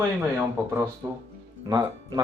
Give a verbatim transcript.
Myjmy ją po prostu na, na